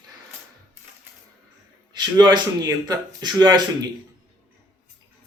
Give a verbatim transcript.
शिव्या शृंगी ಅಂತ ಶಿವ್ಯಾ ಶೃಂಗಿ